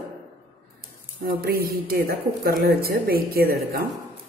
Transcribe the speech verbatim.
Pre heat ചെയ്ത കുക്കറിൽ വെച്ച് ബേക്ക് ചെയ്തെടുക്കാം.